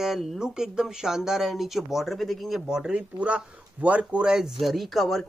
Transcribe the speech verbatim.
Look एकदम शानदार है। नीचे बॉर्डर पे देखेंगे, बॉर्डर भी पूरा वर्क हो रहा है, जरी का वर्क